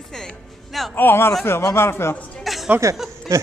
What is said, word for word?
Say. No. Oh, I'm out of film. I'm out of film. Okay.